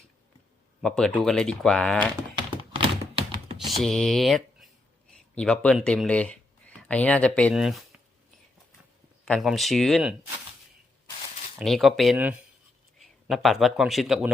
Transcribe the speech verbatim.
มาเปิดดูกันเลยดีกว่าเชดมีบับเบิ้ลเต็มเลยอันนี้น่าจะเป็นการความชื้นอันนี้ก็เป็นหน้าปัดวัดความชื้นกับอุณหภูมิ